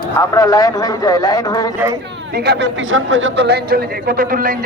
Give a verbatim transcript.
আমরা লাইন হয়ে যাই লাইন হয়ে যাই পিকআপের পিছন পর্যন্ত লাইন চলে যায়। কত দূর লাইন?